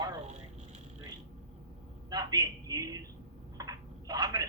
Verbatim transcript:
borrowing, not being used. So I'm going to